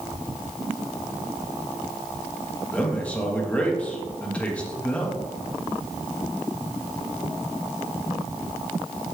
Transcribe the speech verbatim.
Then they saw the grapes and tasted them.